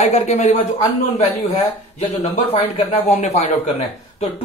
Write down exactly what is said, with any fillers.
करके मेरे पास जो अननोन वैल्यू है या जो नंबर फाइंड करना है वो हमने फाइंड आउट करना है। तो